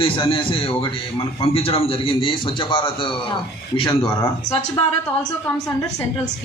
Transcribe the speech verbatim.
అనేసి ఒకటి మనకు పంపించడం జరిగింది స్వచ్ఛ భారత్ మిషన్ ద్వారా. Swachh Bharat also comes under central